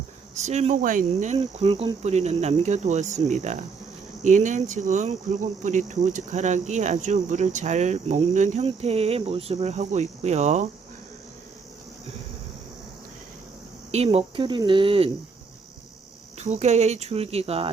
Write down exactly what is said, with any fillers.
쓸모가 있는 굵은 뿌리는 남겨두었습니다. 얘는 지금 굵은 뿌리 두 가락이 아주 물을 잘 먹는 형태의 모습을 하고 있고요. 이 먹큐리는 두 개의 줄기가